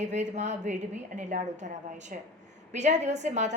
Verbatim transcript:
નૈવેદ્યમાં વેડમી અને લાડુ ધરાવાય છે. બીજા દિવસે માતા